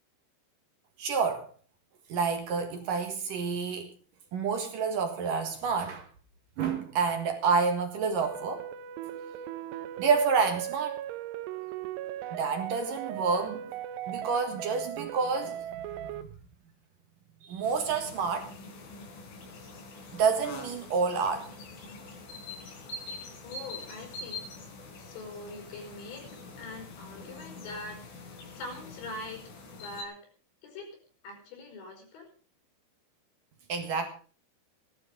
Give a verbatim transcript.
Sure. Like uh, if I say most philosophers are smart and I am a philosopher, therefore I am smart. That doesn't work because just because most are smart doesn't mean all are. Oh, I see. So you can make an argument that sounds right, but is it actually logical? Exact.